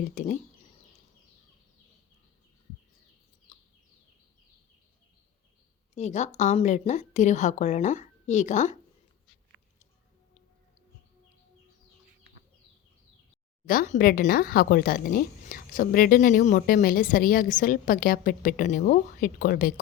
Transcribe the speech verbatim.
ಹೇಳ್ತೀನಿ. ಈಗ ಆಮ್ಲೆಟ್ನ ತಿರುವಿ ಹಾಕೊಳ್ಳೋಣ. ಈಗ ಈಗ ಬ್ರೆಡ್ನ ಹಾಕ್ಕೊಳ್ತಾ ಇದ್ದೀನಿ. ಸೊ ಬ್ರೆಡನ್ನು ನೀವು ಮೊಟ್ಟೆ ಮೇಲೆ ಸರಿಯಾಗಿ ಸ್ವಲ್ಪ ಗ್ಯಾಪ್ ಇಟ್ಬಿಟ್ಟು ನೀವು ಇಟ್ಕೊಳ್ಬೇಕು.